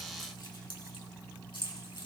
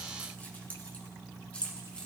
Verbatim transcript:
(no speech)